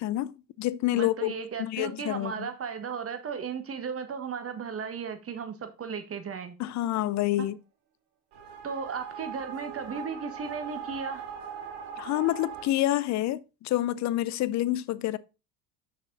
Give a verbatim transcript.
है ना? जितने मैं लोग तो ये उतने कहती ही हूँ कि अच्छा रहेगा। हमारा फायदा हो रहा है तो इन चीजों में तो हमारा भला ही है कि हम सबको लेके जाएं। हाँ वही। तो आपके घर में कभी भी किसी ने नहीं किया? हाँ मतलब किया है, जो मतलब मेरे सिबलिंग्स वगैरह